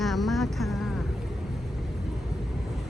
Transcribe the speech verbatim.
งามมากค่ะ